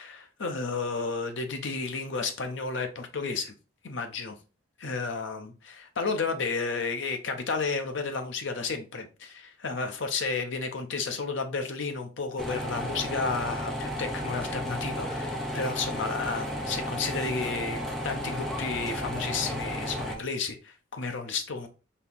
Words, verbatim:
eh, di, di- di lingua spagnola e portoghese, immagino. Ehm, a Londra, vabbè, è capitale europea della musica da sempre. Eh, forse viene contesa solo da Berlino un poco per la musica più techno e alternativa, però insomma, se consideri che tanti gruppi famosissimi sono inglesi, come i Rolling Stone.